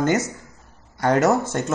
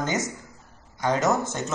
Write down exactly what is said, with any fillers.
is iodocyclopentane.